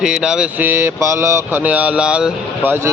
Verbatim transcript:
આવે છે પાલક અને આ લાલ ભાજી